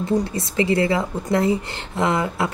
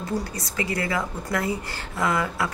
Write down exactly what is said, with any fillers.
बूंद इस पे गिरेगा उतना ही आप